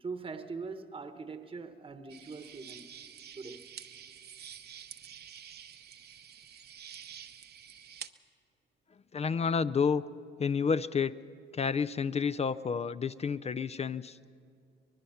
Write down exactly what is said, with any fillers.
through festivals, architecture, and rituals even today. Telangana, though a newer state, carries centuries of uh, distinct traditions